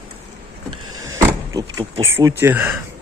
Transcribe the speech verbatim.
Тобто, по суті,